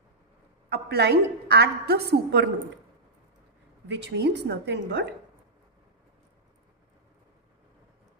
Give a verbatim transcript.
applying at the supernode, which means nothing but